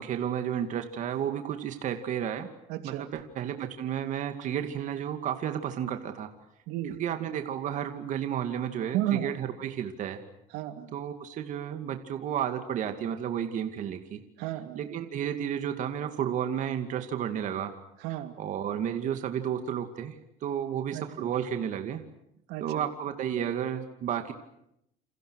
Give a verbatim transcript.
खेलों में जो इंटरेस्ट रहा है वो भी कुछ इस टाइप का ही रहा है। अच्छा। मतलब पहले बचपन में मैं क्रिकेट खेलना जो काफ़ी ज़्यादा पसंद करता था। जी। क्योंकि आपने देखा होगा हर गली-मोहल्ले में जो है हाँ, क्रिकेट हाँ। हर कोई खेलता है। हाँ। तो उससे जो है बच्चों को आदत पड़ जाती है मतलब वही गेम खेलने की। हाँ, हाँ। लेकिन धीरे-धीरे जो था मेरा फुटबॉल में इंटरेस्ट बढ़ने लगा हाँ। और मेरे जो सभी दोस्त लोग थे तो वो भी सब अच्छा। फुटबॉल खेलने लगे। तो अच्छा। आपको बताइए अगर बाकी